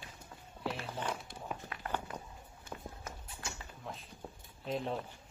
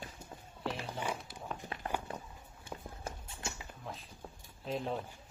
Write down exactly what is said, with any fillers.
ਇਹ ਲਓ ਬਸ ਇਹ ਲਓ